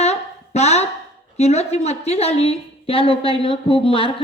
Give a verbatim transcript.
पाच किलोची मच्छी झाली, त्या लोकांना खूप मार